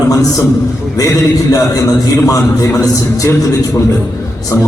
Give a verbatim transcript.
മനസ്സും വേദനിക്കില്ല എന്ന തീരുമാനത്തെ മനസ്സിൽ ചേർത്ത് വെച്ചുകൊണ്ട്